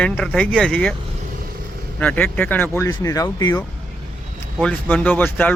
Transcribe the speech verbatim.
Enter થઈ ગયા છીએ અને ઠેક ઠેકાણે પોલીસની રાવટીઓ, પોલીસ બંદોબસ્ત ચાલુ.